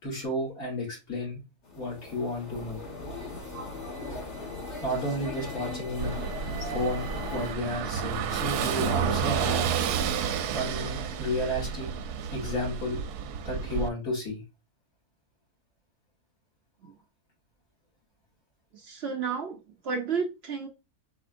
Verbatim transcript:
to show and explain what you want to know, not only just watching in the phone what they are saying. So he also one realistic example that he want to see. So now, what do you think?